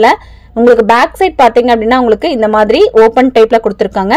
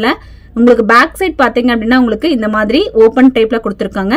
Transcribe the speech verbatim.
உங்களுக்கு back side பாத்தீங்க அப்படின்னா உங்களுக்கு இந்த மாதிரி ஓபன் டைப்ல கொடுத்திருக்காங்க.